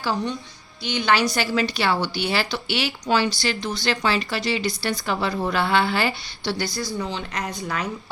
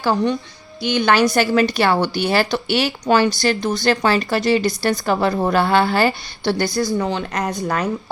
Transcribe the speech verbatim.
कहूँ कि line segment क्या होती है, तो एक पॉइंट से दूसरे पॉइंट का जो ये डिस्टेंस कवर हो रहा है तो this is known as line